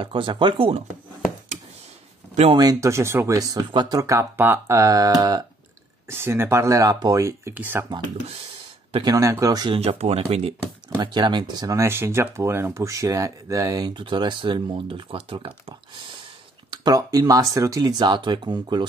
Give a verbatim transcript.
qualcosa a qualcuno. Per il momento c'è solo questo, il quattro K, eh, se ne parlerà poi chissà quando, perché non è ancora uscito in Giappone, quindi ma chiaramente se non esce in Giappone non può uscire in tutto il resto del mondo il quattro K. Però il master utilizzato è comunque lo